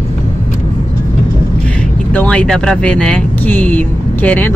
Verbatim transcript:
Então aí dá pra ver, né, que querendo